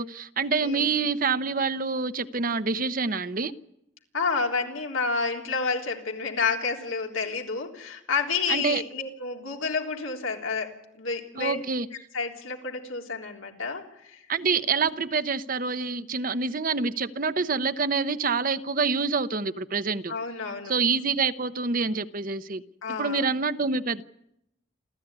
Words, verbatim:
అంటే మీ హ్మ్. ఫ్యామిలీ వాళ్ళు చెప్పిన డిషెసేనా అండి? ఆ! అవన్నీ మా ఇంట్లో వాళ్ళు చెప్పినవే. నాకసలు తెలీదు. అవి అంటే నేను గూగుల్‌లో కూడా చూసాను. అదే వె వేరే ఓకే. వెబ్‌సైట్స్‌లో కూడా చూసాననమాట. అంటే ఎలా ప్రిపేర్ చేస్తారు? ఈ చిన్న నిజంగానే మీరు చెప్పినట్టు సెర్లాక్ అనేది చాలా ఎక్కువగా యూజ్ అవుతుంది ఇప్పుడు ప్రెజెంటు. అవునవును. సో, ఈజీగా అయిపోతుంది అని చెప్పేసేసి. ఇప్పుడు ఆ! మీరన్నట్టు మీ పెద్ద